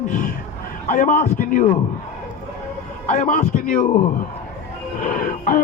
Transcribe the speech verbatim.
I am asking you. I am asking you. I